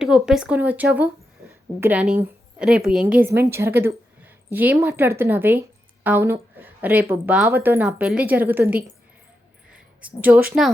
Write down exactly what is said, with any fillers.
డైరెక్ట్గా ఒప్పేసుకొని వచ్చావు? గ్రాని, రేపు ఎంగేజ్మెంట్ జరగదు. ఏం మాట్లాడుతున్నావే? అవును, రేపు బావతో నా పెళ్ళి జరుగుతుంది. జోష్న